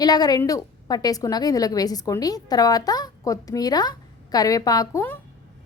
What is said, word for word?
ఇలాగ రెండు పట్టేసుకున్నాక ఇందులోకి వేసేసుకోండి. తర్వాత కొత్తిమీర, కరివేపాకు,